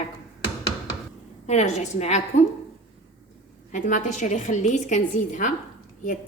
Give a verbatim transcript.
انا رجعت معاكم. هاد المطيشه اللي خليت كنزيدها هي